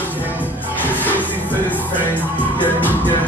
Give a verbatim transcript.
This is for his friend. Yeah, yeah.